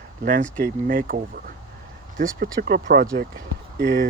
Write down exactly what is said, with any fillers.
landscape makeover. This particular project is